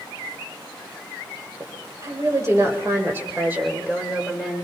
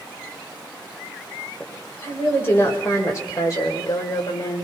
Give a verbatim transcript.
I really do not find much pleasure in going over men's